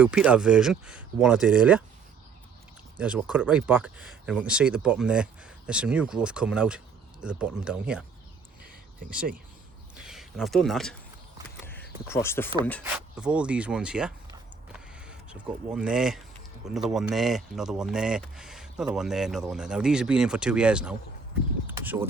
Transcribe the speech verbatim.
Peter version, one I did earlier. There's what, cut it right back, and we can see at the bottom there, there's some new growth coming out at the bottom down here. You can see. And I've done that across the front of all these ones here. So I've got one there, I've got another one there, another one there, another one there, another one there. Now these have been in for two years now, so